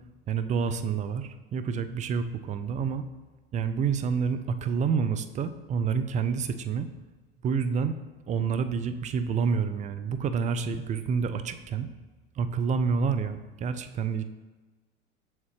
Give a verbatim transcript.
Yani doğasında var. Yapacak bir şey yok bu konuda ama yani bu insanların akıllanmaması da onların kendi seçimi. Bu yüzden onlara diyecek bir şey bulamıyorum yani. Bu kadar her şey gözünde açıkken akıllanmıyorlar ya. Gerçekten